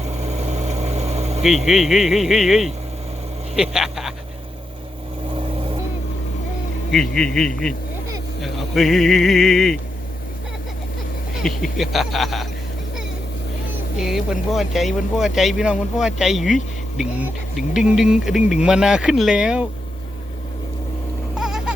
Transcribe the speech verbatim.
เฮ้ยเฮ้ยเฮ้ยเฮ้ยเฮ้ยเฮ้ยเฮ้ยเฮ้ยเฮ้ยเฮ้ยเฮ้ยเฮ้ยบนพ่อใจบนพ่อใจพี่น้องบนพ่อใจยุ้ยดึงดึงดึงดึงดึงดึงมานาขึ้นแล้ว